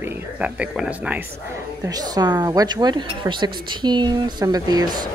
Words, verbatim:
That big one is nice. There's uh, Wedgwood for sixteen. Some of these